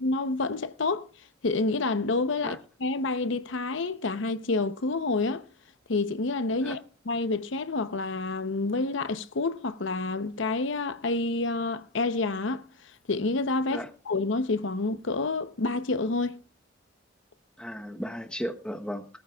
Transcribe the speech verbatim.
Nó vẫn sẽ tốt. Thì chị nghĩ là đối với lại vé bay đi Thái cả hai chiều khứ hồi á, thì chị nghĩ là nếu như bay Vietjet hoặc là với lại Scoot hoặc là cái uh, A, uh, Asia á, thì chị nghĩ cái giá vé khứ Dạ. hồi nó chỉ khoảng cỡ ba triệu thôi. À, ba triệu, dạ vâng.